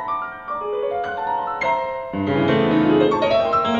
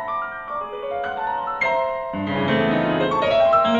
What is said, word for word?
(no speech)